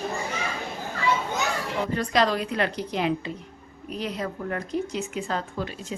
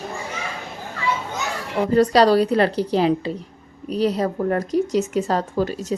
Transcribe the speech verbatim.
और फिर उसके बाद हो गई थी लड़की की एंट्री। ये है वो लड़की जिसके साथ हो जिस